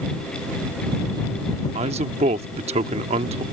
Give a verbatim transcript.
Eyes of both betoken untold